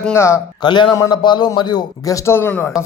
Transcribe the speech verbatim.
రకంగా కళ్యాణ మండపాలు మరియు గెస్ట్ హౌస్